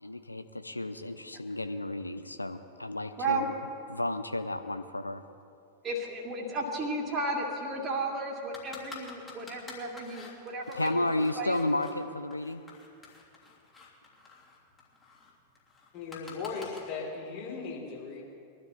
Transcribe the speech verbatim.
indicate that she was interested in getting relief, so I'd like well, to volunteer that one for her. If it's up to you, Todd, it's your dollars, whatever you, whatever, whatever you, whatever way you play it. Your voice that you need to read.